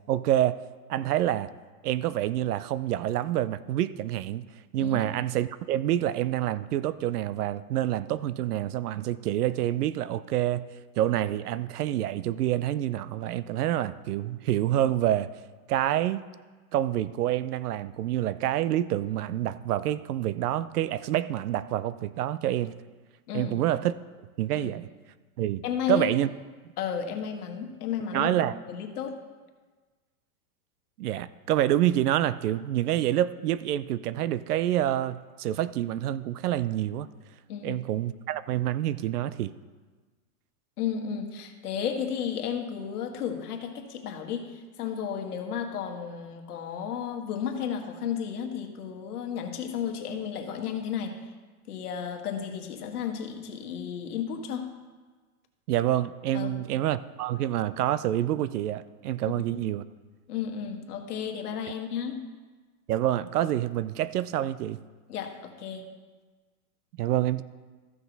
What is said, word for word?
Ok, anh thấy là em có vẻ như là không giỏi lắm về mặt viết chẳng hạn, nhưng mà Ừ. anh sẽ cho em biết là em đang làm chưa tốt chỗ nào và nên làm tốt hơn chỗ nào, xong rồi anh sẽ chỉ ra cho em biết là ok, chỗ này thì anh thấy như vậy, chỗ kia anh thấy như nọ, và em cảm thấy rất là kiểu hiểu hơn về cái công việc của em đang làm, cũng như là cái lý tưởng mà anh đặt vào cái công việc đó, cái expect mà anh đặt vào công việc đó cho em em cũng rất Ừ. là thích những cái như vậy. Thì Em có may vẻ như ờ em may mắn, em may mắn nói là quản lý tốt. dạ, có vẻ đúng như chị nói là kiểu những cái vậy lớp giúp em kiểu cảm thấy được cái ờ, sự phát triển bản thân cũng khá là nhiều á. Ừ. Em cũng khá là may mắn như chị nói thì Ừ, ừ. Thế thế thì em cứ thử hai cái cách chị bảo đi. Xong rồi nếu mà còn có vướng mắc hay là khó khăn gì á thì cứ nhắn chị, xong rồi chị em mình lại gọi nhanh thế này. Thì ờ, cần gì thì chị sẵn sàng chị chị input cho. dạ vâng, em Ờ. em rất là cảm ơn khi mà có sự input của chị ạ. Em cảm ơn chị nhiều ạ. Ừ, ừ. Ok, thì bye bye em nhá. Dạ vâng ạ, có gì thì mình catch up sau nha chị. Dạ, ok. Dạ vâng em